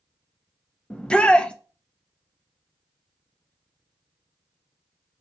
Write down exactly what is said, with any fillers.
Pray.